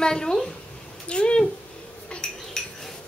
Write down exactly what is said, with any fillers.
Malou. Mmh.